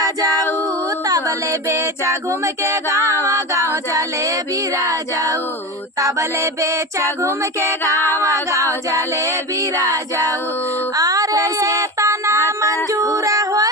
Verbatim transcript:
जाऊ तबले बेचा घूम के गाँव गाँव चले बीरा जाऊ तबले बेचा घूम के गाँव गाँव चले बीरा जाऊ। अरे से तना मंजूर हो